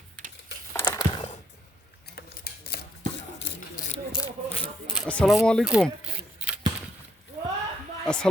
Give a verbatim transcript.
আসসালামু আলাইকুম।